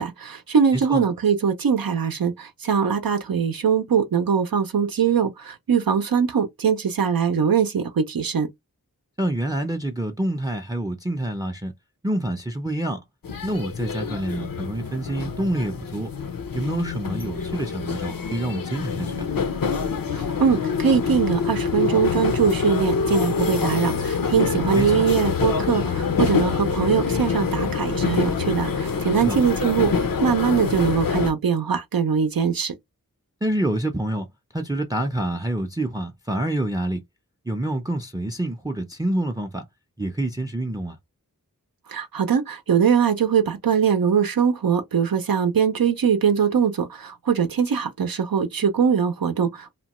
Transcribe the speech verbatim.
训练没错。之后呢，可以做静态拉伸，像拉大腿、胸部，能够放松肌肉，预防酸痛。坚持下来，柔韧性也会提升。像原来的这个动态还有静态拉伸用法其实不一样，那我在家锻炼呢，很容易分心，动力也不足。有没有什么有趣的小技巧可以让我坚持下去啊？嗯，可以定个二十分钟专注训练，尽量不被打扰，听喜欢的音乐、播客，或者呢和朋友线上打卡也是很有趣的。简单记录进步，慢慢的就能够看到变化，更容易坚持。但是有一些朋友他觉得打卡还有计划反而也有压力，有没有更随性或者轻松的方法也可以坚持运动啊？好的，有的人啊就会把锻炼融入生活，比如说像边追剧边做动作，或者天气好的时候去公园活动，